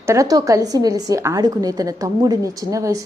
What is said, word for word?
తనతో కలిసిమెలిసి ఆడుకునే తన తమ్ముడిని చిన్న వయసు